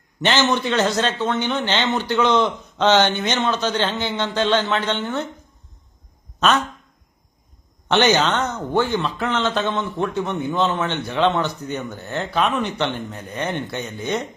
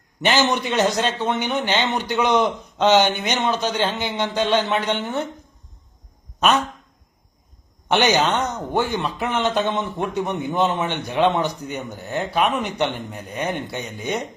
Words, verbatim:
ನ್ಯಾಯಮೂರ್ತಿಗಳ ಹೆಸರಾಗಿ ತಗೊಂಡು ನೀನು ನ್ಯಾಯಮೂರ್ತಿಗಳು ನೀವೇನು ಮಾಡ್ತಾ ಇದ್ರಿ ಹಂಗೆ ಹೆಂಗಂತೆಲ್ಲ ಏನು ಮಾಡಿದಲ್ಲ ನೀನು ಆ ಅಲ್ಲಯ್ಯ ಹೋಗಿ ಮಕ್ಕಳನ್ನೆಲ್ಲ ತಗೊಂಬಂದು ಕೋರ್ಟಿಗೆ ಬಂದು ಇನ್ವಾಲ್ವ್ ಮಾಡಿ ಜಗಳ ಮಾಡಿಸ್ತಿದ್ದಿ ಅಂದರೆ ಕಾನೂನು ಇತ್ತಲ್ಲ ನಿನ್ನ ಮೇಲೆ ನಿನ್ನ ಕೈಯಲ್ಲಿ.